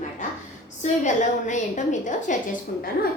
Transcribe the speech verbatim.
అనమాట. సో ఇవి ఎలా ఉన్నాయేంటో మీతో షేర్ చేసుకుంటాను.